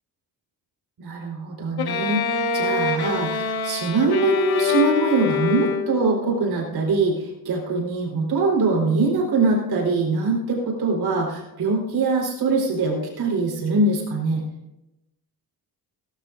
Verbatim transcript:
なるほどね。じゃあ、シマウマのしま模様がもっと濃くなったり、逆にほとんど見えなくなったりなんてことは、病気やストレスで起きたりするんですかね？